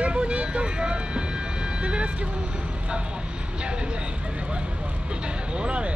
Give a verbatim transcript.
Qué bonito. De veras, qué bonito. Órale.